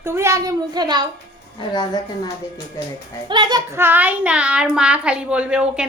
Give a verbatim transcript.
তুমি আগে মুখে দাও। রাজাকে না দেখে করে খায়, রাজা খায় না, আর মা খালি বলবে ওকে